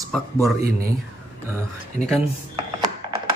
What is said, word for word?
Spakbor ini, uh, ini kan